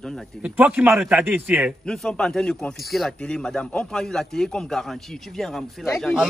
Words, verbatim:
Donne la télé. Et toi qui m'as retardé ici, hein? Nous ne sommes pas en train de confisquer la télé, madame. On prend la télé comme garantie. Tu viens rembourser l'argent.